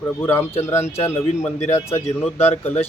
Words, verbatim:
प्रभू रामचंद्रांच्या नवीन मंदिराचा जीर्णोद्धार कलश